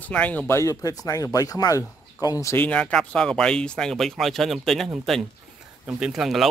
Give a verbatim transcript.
Snai người bấy phết snai người bấy không mơ con xí nha cắp so cái bấy snai người bấy không mơ chơi nhầm tin nhá nhầm tin nhầm tin thằng lâu